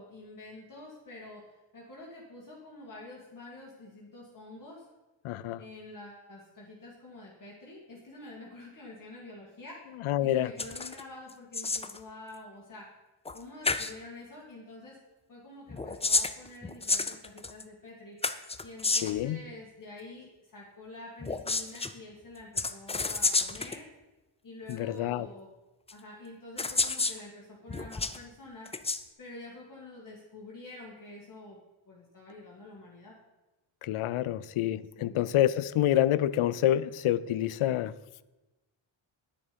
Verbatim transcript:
inventos, pero me acuerdo que puso como varios, varios distintos hongos Ajá. en las cajitas como de Petri. Es que se me, me acuerdo que me enseñaron en biología Ah, y se mira. me quedó bien grabado porque dije, wow, o sea, ¿cómo descubrieron eso? Y entonces fue como que empezó a poner en diferentes cajitas de Petri. Y Sí. entonces de ahí sacó la penicilina y él se la empezó a poner y ¿Verdad? luego, ajá, y entonces fue como que la empezó a poner a más personas, pero ya fue cuando descubrieron que eso pues estaba ayudando a la humanidad. Claro, sí. Entonces, eso es muy grande porque aún se se utiliza